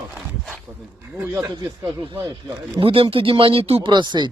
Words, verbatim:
Ну я тобі скажу, знаєш, як його. Будемо тоді маніту просити.